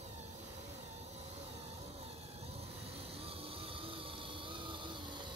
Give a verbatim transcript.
(no speech)